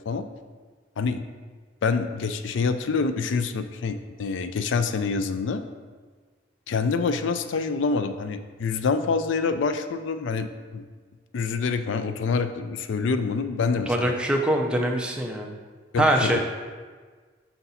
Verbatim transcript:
falan. Hani ben geç, şeyi hatırlıyorum üçüncü sınıf şey, e, geçen sene yazında kendi başıma staj bulamadım. Hani yüzden fazla yere başvurdum. Hani üzülerek, hani utanarak da söylüyorum bunu. Ben de mesela Tutacak bir şey yok oğlum, denemişsin yani. yok Ha şey.